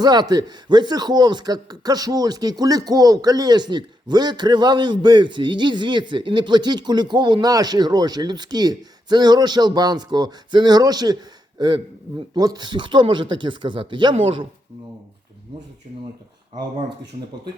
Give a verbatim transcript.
Войцеховська, Кашульський, Куліков, Колєснік, ви криваві вбивці, ідіть звідси і не платіть Кулікову наші гроші, людські. Це не гроші Албанського, це не гроші, е, от хто може таке сказати? Я можу. Ну, може чи не може. А Албанський що не платить?